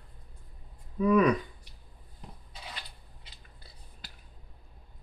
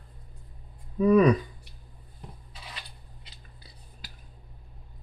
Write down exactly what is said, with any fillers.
Hmm.